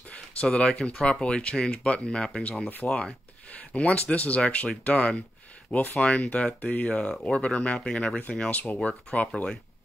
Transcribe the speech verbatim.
so that I can properly change button mappings on the fly. And once this is actually done, we'll find that the uh, orbiter mapping and everything else will work properly.